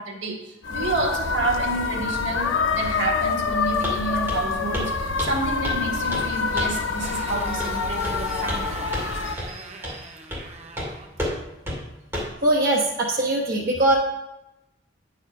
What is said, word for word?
the day. Do you also have any traditional that happens only within your households? Something that makes you feel, yes, this is how we celebrate with your family. Oh, yes, absolutely. Because